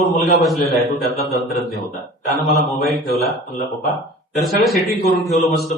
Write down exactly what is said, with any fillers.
मुलगा बसलेला आहे, तो त्यातला तंत्रज्ञ होता. त्यानं मला मोबाईल ठेवला, म्हणला पप्पा, तर सगळं सेटिंग करून ठेवलं मस्त